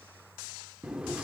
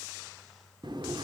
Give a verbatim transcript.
(no speech)